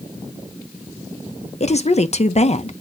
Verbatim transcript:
It is really too bad.